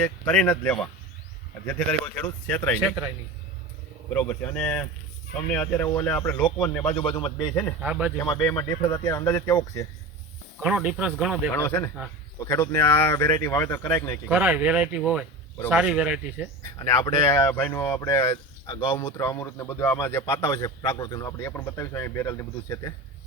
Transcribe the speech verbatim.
કરીને જ લેવા, જેથી કરી કોઈ ખેડૂત છેતરાય છેતરાય નહીં. બરોબર છે. અને તમને અત્યારે ઓલે આપણે લોકવન ને બાજુ બાજુમાં બે છે ને, આ બાજુ એમાં બેમાં ડિફરન્સ અત્યારે અંદાજે કેવો છે? ઘણો ડિફરન્સ ઘણો ઘણો છે ને. તો ખેડૂતને આ વેરાયટી વાવેતર કરાય કે નહીં? કરાય, વેરાયટી હોય, સારી વેરાયટી છે. અને આપણે ભાઈનું આપણે ગૌમૂત્ર અમૃત ને બધું આમાં જે પાતા હોય છે પ્રાકૃતિકનું, આપણે એ પણ બતાવીશું. અહીં બેરલ ને બધું છે તે